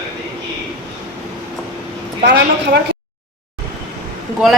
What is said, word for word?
বানানো খাবার গলায়